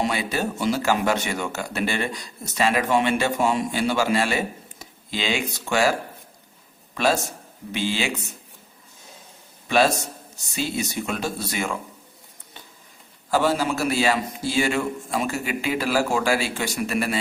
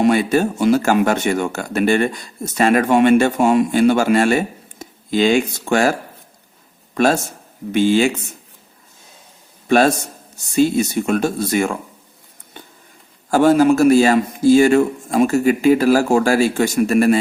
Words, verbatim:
ഫോമായിട്ട് ഒന്ന് കമ്പയർ ചെയ്ത് നോക്കുക. ഇതിൻ്റെ ഒരു സ്റ്റാൻഡേർഡ് ഫോമിൻ്റെ ഫോം എന്ന് പറഞ്ഞാൽ A X square plus B X plus C is equal to zero. അപ്പോൾ നമുക്ക് എന്ത് ചെയ്യാം, ഈ ഒരു നമുക്ക് കിട്ടിയിട്ടുള്ള ക്വാഡ്രാറ്റിക് ഇക്വേഷൻ ഇതിൻ്റെ